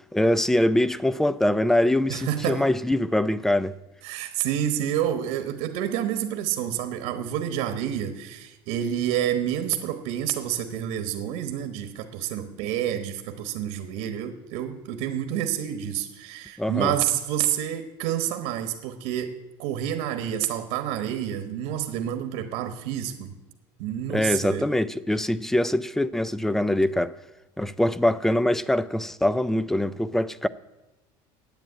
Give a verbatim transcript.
É assim, era bem desconfortável. Na areia eu me sentia mais livre para brincar, né? Sim, sim, eu, eu, eu também tenho a mesma impressão, sabe? A- O vôlei de areia, ele é menos propenso a você ter lesões, né? De ficar torcendo o pé, de ficar torcendo o joelho. Eu, eu, eu tenho muito receio disso. Aham. Mas você cansa mais, porque correr na areia, saltar na areia, nossa, demanda um preparo físico. É, Nossa, exatamente. Eu senti essa diferença de jogar na areia, cara. É um esporte bacana, mas, cara, cansava muito. Eu lembro que eu praticava.